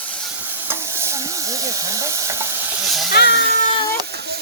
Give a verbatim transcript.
아